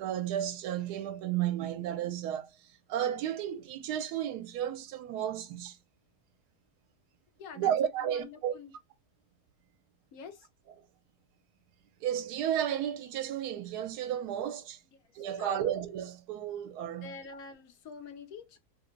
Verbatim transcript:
uh, just uh, came up in my mind. That is, uh, uh, do you think teachers who influenced the most? Yeah, Do that's you such a have any? wonderful. Yes. Yes. Do you have any teachers who influenced you the most in your Yes. college or school or? There are so many teachers.